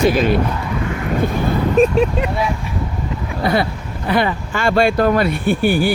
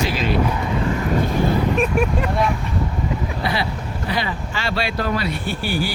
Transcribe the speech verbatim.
આ ભાઈ તો અમારી